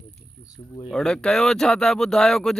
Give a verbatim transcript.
और कयो छा था ॿुधायो कुछ